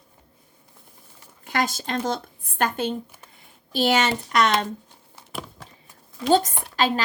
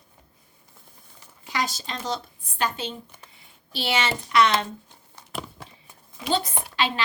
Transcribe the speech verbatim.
cash envelope stuffing. And um, whoops, I